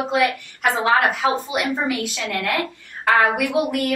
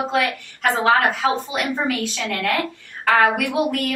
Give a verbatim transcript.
booklet has a lot of helpful information in it. Uh, we will leave